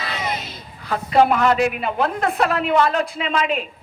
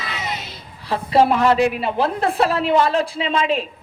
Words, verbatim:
ಅಕ್ಕ ಮಹಾದೇವಿನ ಒಂದು ಸಲ ನೀವು ಆಲೋಚನೆ ಮಾಡಿ.